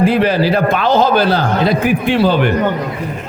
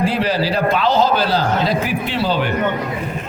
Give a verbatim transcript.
দিবেন, এটা পাও হবে না, এটা কৃত্রিম হবে।